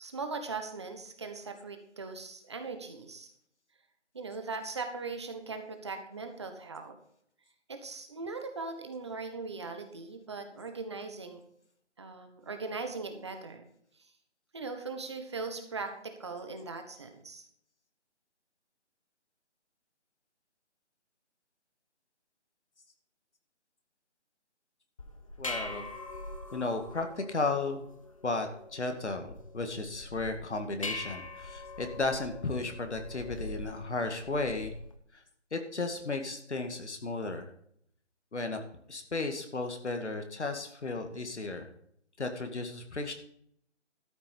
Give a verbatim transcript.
Small adjustments can separate those energies. You know, that separation can protect mental health. It's not about ignoring reality, but organizing, um, organizing it better. You know, feng shui feels practical in that sense. Well, you know, practical but gentle, which is rare combination. It doesn't push productivity in a harsh way. It just makes things smoother. When a space flows better, tasks feel easier. That reduces friction